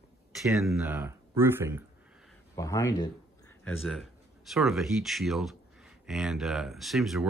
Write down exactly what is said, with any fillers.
tin uh, roofing behind it as a sort of a heat shield, and uh, seems to work.